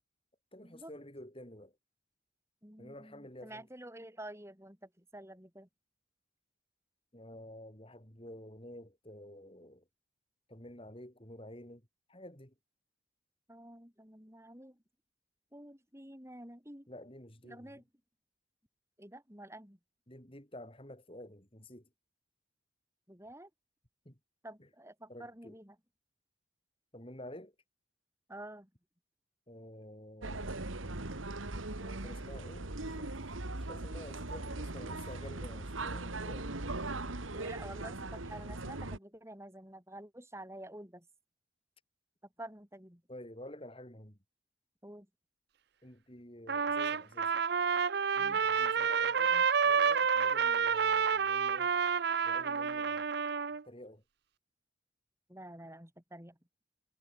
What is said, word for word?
تامر حسني هو بالظبط. اللي بيجي قدامي بقى، ان انا مم. محمل ليها سمعت فيلم. له ايه طيب وانت بتتسلى قبل كده؟ آه، بحب اغنيه آه، طمنا عليك ونور عيني الحاجات دي. اه طمنا عليك، قول فينا لقيك. لا دي مش دي. الاغنيه ايه ده؟ امال انهي؟ دي, دي بتاع محمد فؤاد، انت نسيتي. بجد؟ طب فكرني رك- بيها. طمنا عليك. اه. آه، كان اسمها ايه؟ مش فاكر اسمها، نسيت واحد اسمه لسه قبل سنين كده. لا والله استغفر، انا سمعتك قبل كده يا مازن، ما تغلوش عليا، اقول بس فكرني انت بيه. طيب اقول لك على حاجه مهمه. قول. انت اساسا اساسا من محبين سماء وردان ولا من ال- اللي هم ايه، بيقعدوا ان هم يتريقوا؟ لا لا لا، مش بتريق.